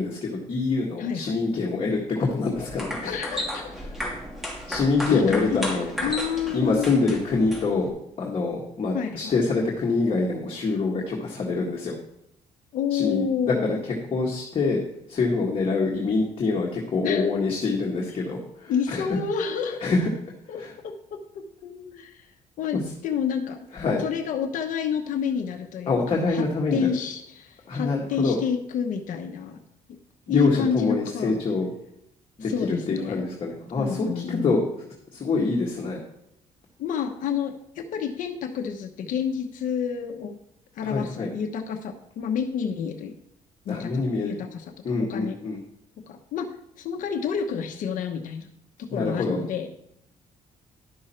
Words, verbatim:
ですけど イーユー の市民権を得るってことなんですかね。市民権を得るとあの今住んでる国とあの、まあ、指定された国以外でも就労が許可されるんですよ。市民だから結婚してそういうのを狙う移民っていうのは結構往々にしているんですけど。いそうでもなんか、はい、それがお互いのためになるというか、お互いのためになる発展していくみたいな、両者ともに成長できるっていう感じですかね。ああ、そう聞くとすごいいいですね。まああのやっぱりペンタクルズって現実を表す豊かさ、はいはい、まあ目に見える豊かさとかお金とか、まあその代わり努力が必要だよみたいなところがあるので。